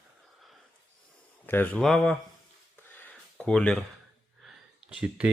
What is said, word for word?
Теж лава, колір чотири.